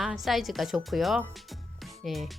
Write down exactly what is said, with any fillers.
사이즈가 좋고요. 네,